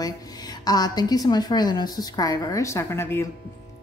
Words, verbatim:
Uh, thank you so much for the new subscribers. I'm gonna be